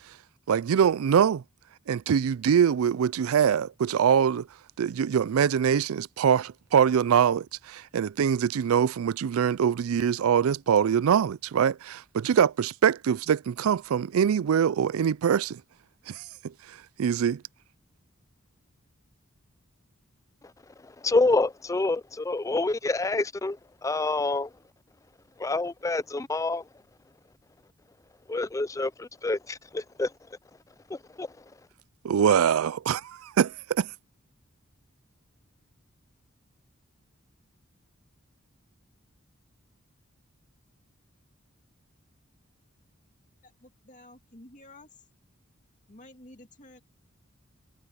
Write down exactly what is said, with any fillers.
Like, you don't know until you deal with what you have, which all the, your, your imagination is part, part of your knowledge. And the things that you know from what you've learned over the years, all that's part of your knowledge, right? But you got perspectives that can come from anywhere or any person, you see? Tour, tour, tour. Well, we can ask him, um, Rahul Bat Zamal, what, what's your perspective? Wow. Mukdal, can you hear us? You might need to turn.